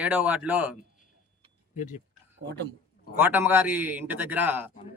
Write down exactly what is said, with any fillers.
ఏడో వార్డులో కోటమ్మ గారి ఇంటి దగ్గర